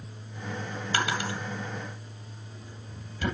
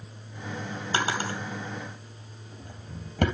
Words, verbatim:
(no speech)